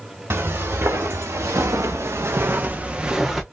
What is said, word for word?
(no speech)